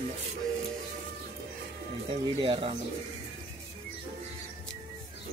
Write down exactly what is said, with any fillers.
అంటే వీడియో రాము